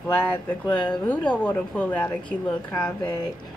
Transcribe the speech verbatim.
Fly at the club. Who don't want to pull out a cute little compact